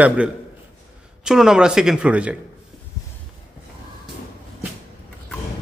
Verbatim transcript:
Gabriel. চলুন আমরা second ফ্লোরে যাই।